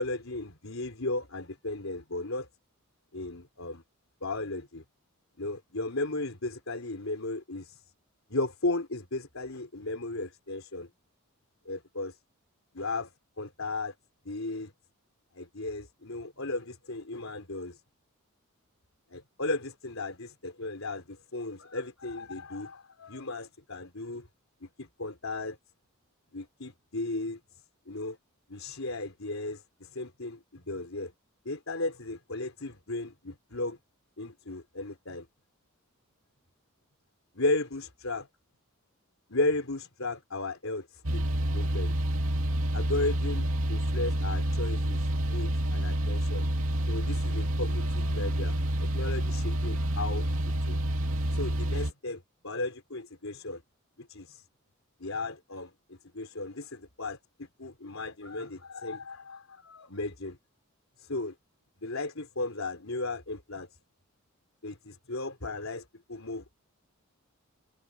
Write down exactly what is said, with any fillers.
psychology in behavior and dependence, but not in um biology. You know, your memory is basically a memory is your phone is basically a memory extension, uh, because you have contacts, dates, ideas. You know, all of these things human does, like all of these things that this technology has, the phones, everything they do, humans too can do. We keep contacts, we keep dates, you know, we share ideas, the same thing it does. Yeah. The internet is a collective brain we plug into anytime. Wearables track wearables track our health, sleep, movement. Algorithm influence our choices, moods, and attention. So this is a cognitive measure. Technology shaping how we think. So the next step, biological integration, which is the hard um integration. This is the part people imagine when they think merging. So the likely forms are neural implants. So it is to help paralyzed people move